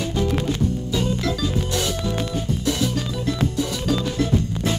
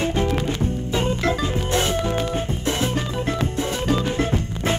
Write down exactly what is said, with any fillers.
(no speech)